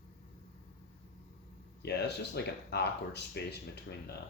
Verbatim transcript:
Yeah, it's just like an awkward space between the